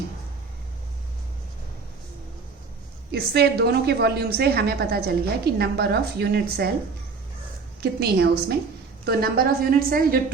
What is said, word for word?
इससे दोनों के वॉल्यूम से हमें पता चल गया कि नंबर ऑफ यूनिट सेल कितनी है उसमें। तो नंबर ऑफ यूनिट सेल जो